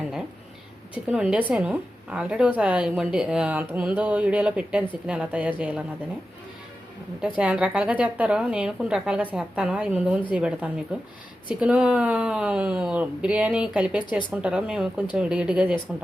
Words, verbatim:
అండి chicken వండేసాను already ఒకసారి వండి అంతకుముందు వీడియోలో పెట్టాను చికెన్ ఎలా తయారు చేయాలన్నదని. అంటే చాలా రకాలుగా చేస్తారో నేను కొన్ని రకాలుగా చేస్తాను, అవి ముందు ముందు చూపెడతాను మీకు. చికెను బిర్యానీ కలిపేసి చేసుకుంటారో మేము కొంచెం విడివిడిగా చేసుకుంటాం.